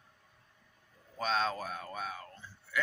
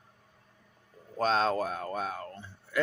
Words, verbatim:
Wow, wow, wow.